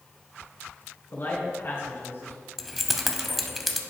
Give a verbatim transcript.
The light passages